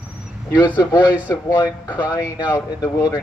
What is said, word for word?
He was the voice of one crying out in the wilderness.